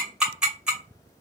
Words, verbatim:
(no speech)